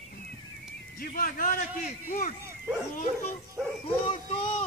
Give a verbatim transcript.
Devagar aqui, curto, curto, curto.